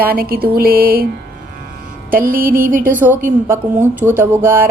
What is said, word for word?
దానికి తూలే తల్లి నీవిటు సోకింపకుము చూతవుగా